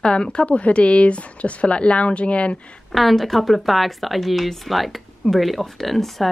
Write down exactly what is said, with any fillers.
um, a couple hoodies just for like lounging in, and a couple of bags that I use like really often. So